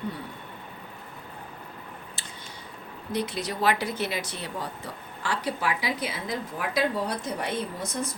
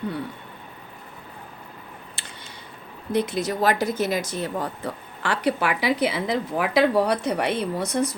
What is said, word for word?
देख लीजिए, वाटर की एनर्जी है बहुत। तो आपके पार्टनर के अंदर वाटर बहुत है भाई, इमोशंस